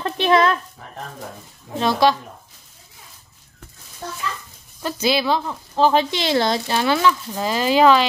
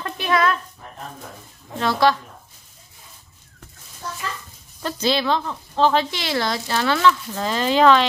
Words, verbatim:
कति हो rồi có gì mà ô cái gì là cho nó nó lại thôi